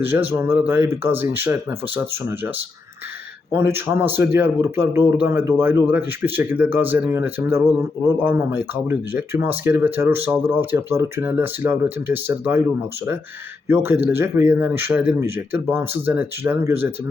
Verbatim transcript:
edeceğiz ve onlara dahi bir gaz inşa etme fırsatı sunacağız. on üç. Hamas ve diğer gruplar doğrudan ve dolaylı olarak hiçbir şekilde Gazze'nin yönetiminde rol, rol almamayı kabul edecek. Tüm askeri ve terör saldırı altyapıları, tüneller, silah üretim tesisleri dahil olmak üzere yok edilecek ve yeniden inşa edilmeyecektir. Bağımsız denetçilerin gözetiminde